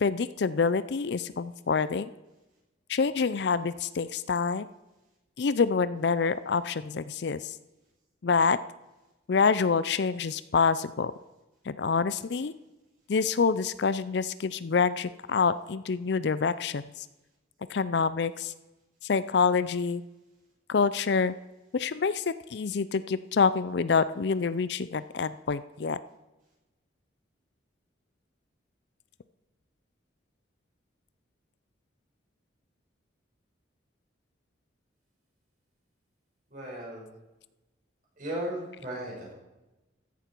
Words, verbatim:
Predictability is comforting. Changing habits takes time, even when better options exist. But gradual change is possible. And honestly, this whole discussion just keeps branching out into new directions: economics, psychology, culture, which makes it easy to keep talking without really reaching an endpoint yet. Well, you're right.